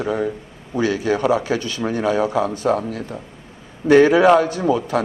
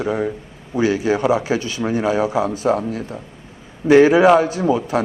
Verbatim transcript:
우리에게 허락해 주심을 인하여 감사합니다. 내일을 알지 못한